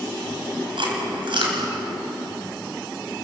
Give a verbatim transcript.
(no speech)